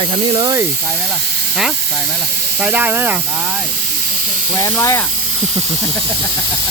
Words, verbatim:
ใส่คันนี้เลยใส่ไหมล่ะฮะใส่ไหมล่ะใส่ได้ไหมล่ะได้แหวนไว้อ่ะ